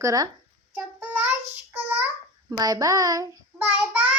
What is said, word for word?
करा. Bye bye. Bye bye.